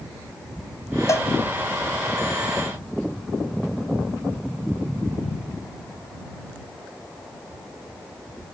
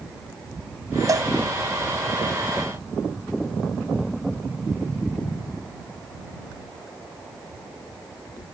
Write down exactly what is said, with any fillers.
(no speech)